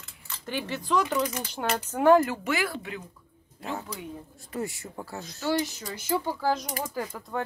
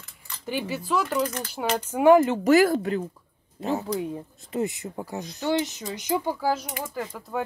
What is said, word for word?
три пятьсот розничная цена любых брюк. Да. Любые. Что еще покажешь? Что еще? Еще покажу вот этот вариант.